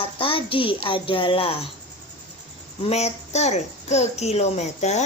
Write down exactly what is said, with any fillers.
Tadi adalah meter ke kilometer.